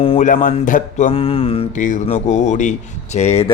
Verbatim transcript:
മൂലമന്ധത്വം തീർന്നുകൂടി ചേത